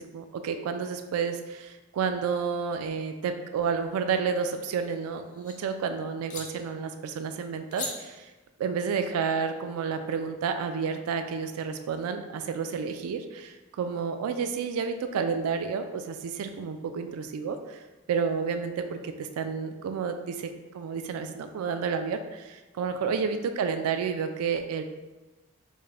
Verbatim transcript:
Como, okey, ¿cuántos después? ¿Cuándo, eh, te o a lo mejor darle dos opciones, ¿no? Mucho cuando negocian, ¿no?, las personas en ventas, en vez de dejar como la pregunta abierta a que ellos te respondan, hacerlos elegir, como: "Oye, sí, ya vi tu calendario", o sea, sí ser como un poco intrusivo, pero obviamente porque te están, como dice como dicen a veces, ¿no?, como dando el avión, como a lo mejor: "Oye, vi tu calendario y veo que el"